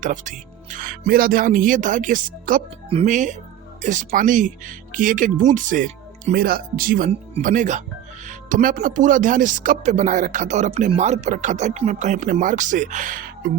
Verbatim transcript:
तरफ थी। मेरा ध्यान ये था कि इस कप में इस पानी की एक एक बूंद से मेरा जीवन बनेगा। तो मैं अपना पूरा ध्यान इस कप पे बनाए रखा था और अपने मार्ग पर रखा था कि मैं कहीं अपने मार्ग से